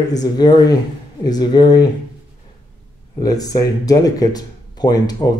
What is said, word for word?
is a very is a very let's say delicate point of